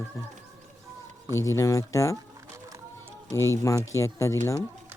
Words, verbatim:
এই দিলাম একটা, এই বাকি একটা দিলাম।